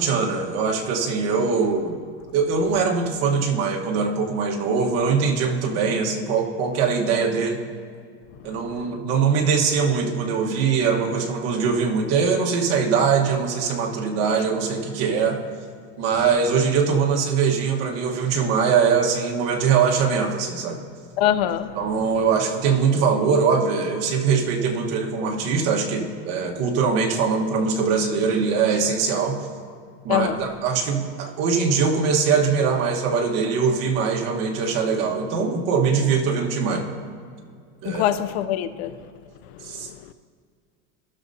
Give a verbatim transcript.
Chana, eu acho que assim, eu, eu, eu não era muito fã do Tim Maia quando eu era um pouco mais novo, eu não entendia muito bem assim, qual, qual que era a ideia dele. Eu não, não, não me descia muito quando eu ouvia, era uma coisa que eu não conseguia ouvir muito. Eu não sei se é a idade, eu não sei se é maturidade, eu não sei o que que é. Mas hoje em dia, tomando uma cervejinha, pra mim, ouvir o Tim Maia é assim, um momento de relaxamento, assim, sabe? Uhum. Então eu acho que tem muito valor, óbvio, eu sempre respeitei muito ele como artista, acho que é, culturalmente falando para a música brasileira ele é essencial, mas uhum. acho que hoje em dia eu comecei a admirar mais o trabalho dele e ouvir mais, realmente achar legal, então pô, me divirto ouvindo o Tim Maia. E qual é a sua favorita?